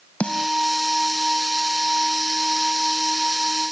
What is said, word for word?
(no speech)